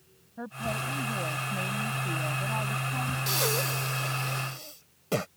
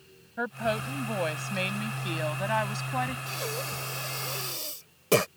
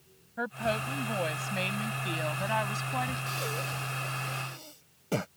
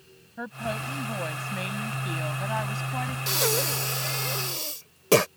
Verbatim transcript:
Her potent voice made me feel that I was quite a